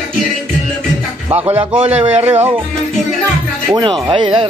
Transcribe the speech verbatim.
Bajo la cola y voy arriba, vamos. Uno, ahí, dale.